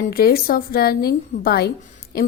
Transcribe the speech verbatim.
and rates of learning by